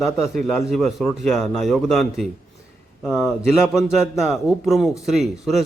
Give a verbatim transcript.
દાતા શ્રી લાલજીભાઈ સોરઠિયાના યોગદાનથી જિલ્લા પંચાયતના ઉપપ્રમુખ શ્રી સુરેશ